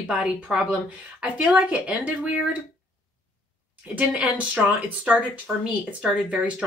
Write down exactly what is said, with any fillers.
body problem. I feel like it ended weird. It didn't end strong. It started, for me, it started very strong.